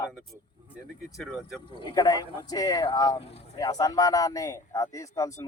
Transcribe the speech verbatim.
ఎందుకు ఇచ్చారు చెప్పు. ఇక్కడ వచ్చే సన్మానాన్ని తీసుకోవాల్సిన